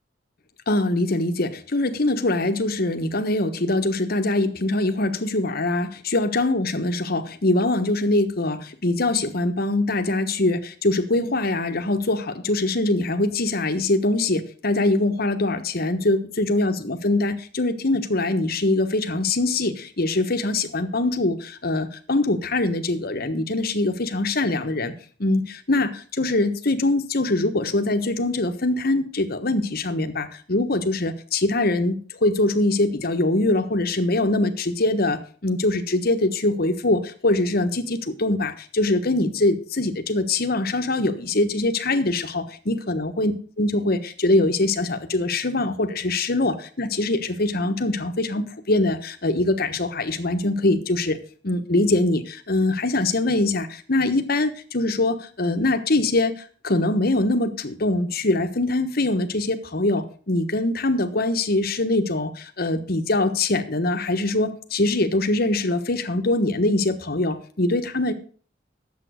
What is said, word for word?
嗯，理解理解，就是听得出来，就是你刚才也有提到，就是大家一平常一块儿出去玩儿啊，需要张罗什么的时候，你往往就是那个比较喜欢帮大家去就是规划呀，然后做好，就是甚至你还会记下一些东西，大家一共花了多少钱，最最终要怎么分担，就是听得出来你是一个非常心细，也是非常喜欢帮助呃帮助他人的这个人，你真的是一个非常善良的人。嗯，那就是最终就是如果说在最终这个分摊这个问题上面吧，如果就是其他人会做出一些比较犹豫了，或者是没有那么直接的，嗯，就是直接的去回复，或者是让积极主动吧，就是跟你自自己的这个期望稍稍有一些这些差异的时候，你可能会就会觉得有一些小小的这个失望或者是失落，那其实也是非常正常、非常普遍的呃一个感受哈，也是完全可以就是嗯理解你。嗯，还想先问一下，那一般就是说呃那这些可能没有那么主动去来分摊费用的这些朋友，你跟他们的关系是那种呃比较浅的呢，还是说其实也都是认识了非常多年的一些朋友，你对他们